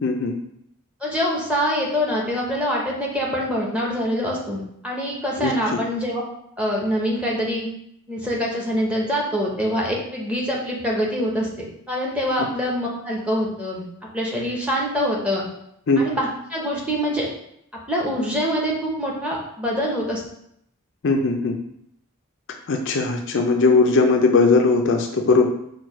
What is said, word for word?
हं, हं. तो जेव्हा उत्साह येतो ना, तेव्हा आपल्याला वाटत नाही, की आपण बर्नआउट झालेलो असतो. आणि कसं आहे ना, निश्चित. आपण जेव्हा अ, नवीन काहीतरी निसर्गाच्या सानिध्यात जातो, तेव्हा एक वेगळीच आपली प्रगती होत असते. कारण तेव्हा हं, आपलं मन हलकं होतं, आपलं शरीर शांत होतं हं, आणि बाकीच्या गोष्टी म्हणजे आपल्या ऊर्जेमध्ये खूप मोठा बदल होत असतो. हं, हं, हं. अच्छा, अच्छा. म्हणजे ऊर्जामध्ये बदल होत असतो. बरोबर.